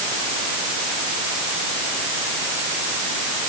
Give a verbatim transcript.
(no speech)